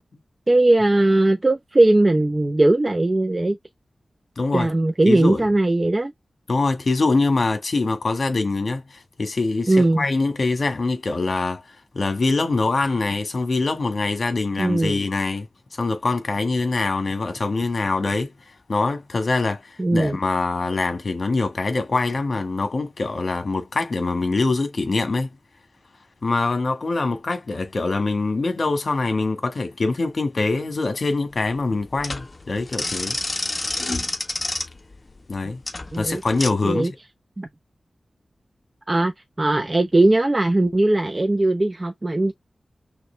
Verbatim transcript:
cái uh, thước phim mình giữ lại để Đúng rồi, làm kỷ thí niệm dụ sau này vậy đó. đúng rồi, thí dụ như mà chị mà có gia đình rồi nhá, thì chị sẽ Ừ. quay những cái dạng như kiểu là là vlog nấu ăn này, xong vlog một ngày gia đình làm Ừ. gì này, xong rồi con cái như thế nào này, vợ chồng như thế nào đấy. Nó thật ra là để Ừ. mà làm thì nó nhiều cái để quay lắm, mà nó cũng kiểu là một cách để mà mình lưu giữ kỷ niệm ấy. Mà nó cũng là một cách để kiểu là mình biết đâu sau này mình có thể kiếm thêm kinh tế dựa trên những cái mà mình quay. Đấy kiểu thế. Đấy, nó sẽ Vậy, có nhiều hướng vậy. chị. À, à, em chỉ nhớ là hình như là em vừa đi học mà em